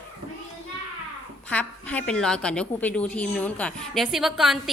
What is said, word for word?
พับให้เป็นรอยก่อนเดี๋ยวครูไปดูทีมนู้นก่อนเดี๋ยวศิวกร